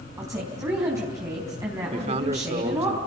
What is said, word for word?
I'll take three hundred cakes and that We will be found good shade and ourselves all.